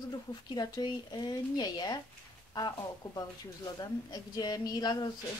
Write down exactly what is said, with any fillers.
Z gruchówki raczej nie je. A o, Kuba wrócił z lodem, gdzie Milagros